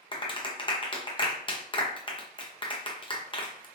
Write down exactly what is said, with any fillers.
(no speech)